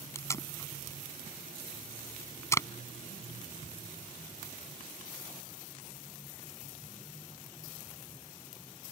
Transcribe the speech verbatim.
(no speech)